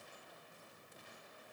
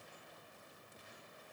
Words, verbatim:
(no speech)